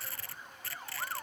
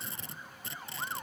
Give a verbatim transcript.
(no speech)